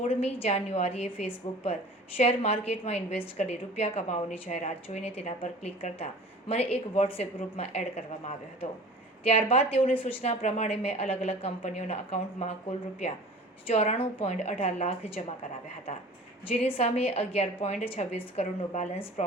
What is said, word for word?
સોળમી જાન્યુઆરીએ ફેસબુક પર શેર માર્કેટમાં ઇન્વેસ્ટ કરી રૂપિયા કમાવાની જાહેરાત જોઈને તેના પર ક્લિક કરતાં મને એક વોટ્સએપ ગ્રુપમાં એડ કરવામાં આવ્યો હતો. ત્યારબાદ તેઓની સૂચના પ્રમાણે મેં અલગ અલગ કંપનીઓના અકાઉન્ટમાં કુલ રૂપિયા ચોરાણું પોઈન્ટ અઢાર લાખ જમા કરાવ્યા હતા, જેની સામે અગિયાર પોઈન્ટ છવ્વીસ કરોડનું બેલેન્સ